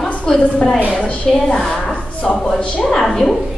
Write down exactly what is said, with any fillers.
Umas coisas pra ela cheirar, só pode cheirar, viu?